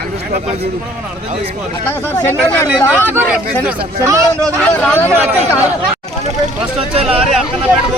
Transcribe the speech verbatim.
first వచ్చే lorry అక్కడ